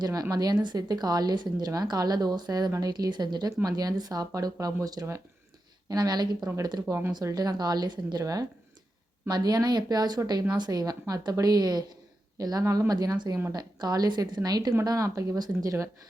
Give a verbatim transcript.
செஞ்சிருவேன். மதியானம் சேர்த்து காலையிலே செஞ்சுருவேன். காலைல தோசை இது மாதிரி இட்லி செஞ்சுட்டு மதியானத்துக்கு சாப்பாடு குழம்பு வச்சுருவேன். ஏன்னா வேலைக்கு போகிறவங்க எடுத்துகிட்டு போவாங்கன்னு சொல்லிட்டு நான் காலையிலே செஞ்சுருவேன். மதியானம் எப்போயாச்சும் ஒரு டைம் தான் செய்வேன். மற்றபடி எல்லா நாளும் மதியானம் செய்ய மாட்டேன். காலையிலே சேர்த்து நைட்டுக்கு மட்டும் நான் அப்போக்கப்போ செஞ்சுருவேன்.